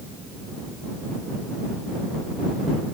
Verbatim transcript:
(no speech)